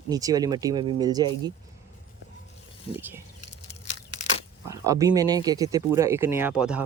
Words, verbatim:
नीचे वाली मिट्टी में भी मिल जाएगी। देखिए अभी मैंने क्या कहते पूरा एक नया पौधा